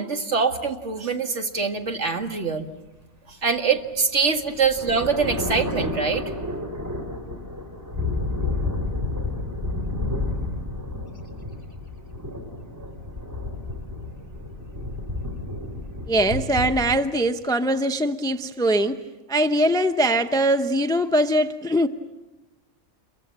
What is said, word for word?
This soft improvement is sustainable and real, and it stays with us longer than excitement, right? Yes, and as this conversation keeps flowing, I realize that a zero budget